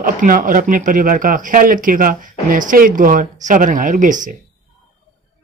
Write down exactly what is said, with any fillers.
अपना और अपने परिवार का ख्याल रखिएगा। मैं सईद गौहर, साबरंगा आयुर्वेद से।